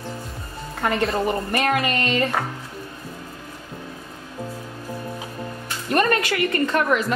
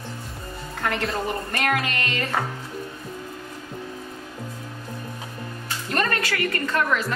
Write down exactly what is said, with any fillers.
Kind of give it a little marinade. You want to make sure you can cover as much